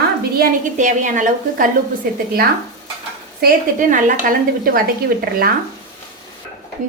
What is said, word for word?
பிரியாணிக்கு தேவையான அளவுக்கு கல் உப்பு சேர்த்துக்கலாம். சேர்த்துட்டு நல்லா கலந்து விட்டு வதக்கி விட்டுறலாம்.